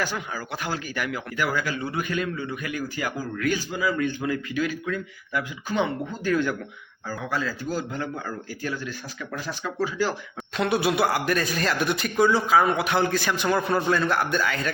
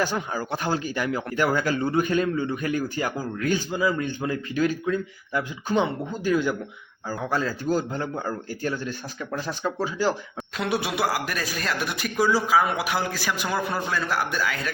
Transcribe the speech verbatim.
আছো আৰু কথা হ'ল কি এতিয়া আমি এতিয়া বঢ়িয়াকৈ লুডু খেলিম লুডু খেলি উঠি আকৌ ৰিলছ বনাম ৰিলছ বনাই ভিডিঅ' এডিট কৰিম তাৰপিছত খুমাম বহুত দেৰি হৈ যাব আৰু সকালে ৰাতিপুৱা ভাল হ'ব আৰু এতিয়ালৈ যদি ছাবস্ক্ৰাইব কৰা ছাবস্ক্ৰাইব কৰি থৈ দিয়ক ফোনটোত যোনটো আপডেট আহিছিলে সেই আপডেটটো ঠিক কৰিলোঁ কাৰণ কথা হ'ল কি চেমচাঙৰ ফোনত বোলে এনেকুৱা আপডেট আহি